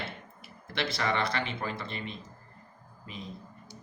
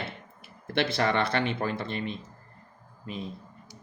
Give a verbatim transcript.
kita bisa arahkan nih pointernya ini. Nih,